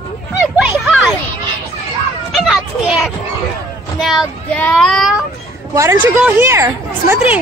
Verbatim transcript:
Hey, wait, hi! I'm not scared. Now down. Why don't you go here? Смотри.